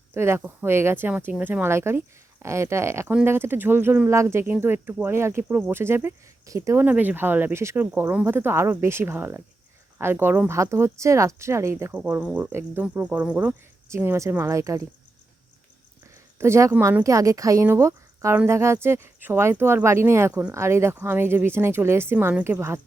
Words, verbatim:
তো দেখো হয়ে গেছে আমার চিংড়ি মাছের মালাইকারি। এটা এখন দেখা যাচ্ছে একটু ঝোল ঝোল লাগছে, কিন্তু একটু পরে আর কি পুরো বসে যাবে, খেতেও না বেশ ভালো লাগে, বিশেষ করে গরম ভাতে তো আরও বেশি ভালো লাগে। আর গরম ভাত হচ্ছে রাত্রে, আর এই দেখো গরম একদম পুরো গরম গরম চিংড়ি মাছের মালাইকারি। তো যাই হোক মানুকে আগে খাইয়ে নেবো, কারণ দেখা যাচ্ছে সবাই তো আর বাড়ি নেই এখন। আর এই দেখো আমি যে বিছানায় চলে এসেছি, মানুকে ভাত